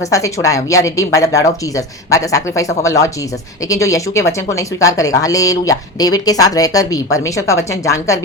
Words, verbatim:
अवस्था से छुड़ाया। We are redeemed by the blood of Jesus, by the sacrifice of our Lord Jesus. लेकिन जो यीशु के वचन को नहीं स्वीकार करेगा, हालेलुया, डेविड के साथ रहकर भी, परमेश्वर का वचन जानकर